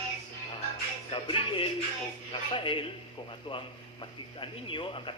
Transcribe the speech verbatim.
uh, Gabriel o Rafael, kung ato ang makita ninyo ang